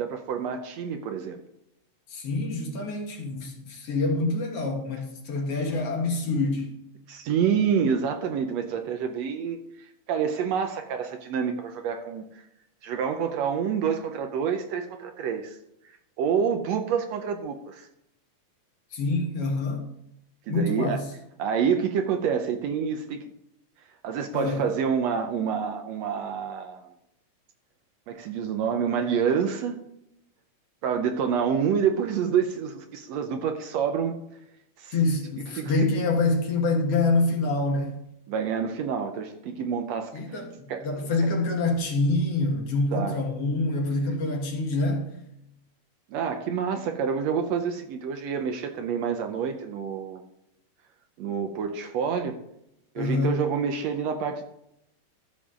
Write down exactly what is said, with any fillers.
Dá para formar time, por exemplo. Sim, justamente. Seria muito legal. Uma estratégia absurda. Sim, exatamente, uma estratégia bem. Cara, ia ser massa, cara, essa dinâmica para jogar com. Jogar um contra um, dois contra dois, três contra três. Ou duplas contra duplas. Sim, aham. Que Muito daí. é- massa. Aí o que que acontece? Aí tem isso, tem que. Às vezes pode Ah, fazer uma, uma, uma. Como é que se diz o nome? Uma aliança para detonar um e depois os dois, os, os- as duplas que sobram se, se- se- se- ver quem se- é- vai, quem vai ganhar no final, né? vai ganhar no final. Então a gente tem que montar as. E dá, dá para fazer campeonatinho de um contra Tá. um, dá para fazer campeonatinho de, né? Ah, que massa, cara. Eu já vou fazer o seguinte: hoje eu ia mexer também mais à noite no, no portfólio. Eu já, então já Aham. vou mexer ali na parte.